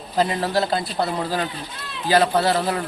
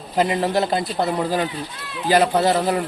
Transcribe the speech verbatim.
పన్నెండు వందల కాంచి పదమూడు వందలు ఉంటుంది. ఇవాళ పదహారు వందలు ఉంటుంది.